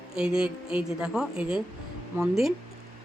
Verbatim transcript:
এই যে এই যে দেখো এই যে মন্দির,